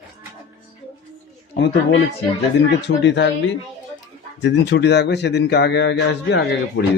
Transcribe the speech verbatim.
আমি তো বলেছি যেদিনকে ছুটি থাকবি যেদিন ছুটি থাকবে সেদিনকে আগে আগে আসবি, আগে আগে পড়িয়ে